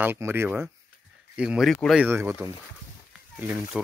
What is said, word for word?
ನಾಲ್ಕು ಮರಿ ಅವ. ಈಗ ಮರಿ ಕೂಡ ಇದಾವೆ ಇವತ್ತೊಂದು ಇಲ್ಲಿ ನಿಮ್ಗೆ ತೋರ್